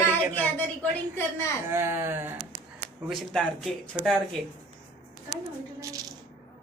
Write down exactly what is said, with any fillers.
Recording करणार. छोटा RK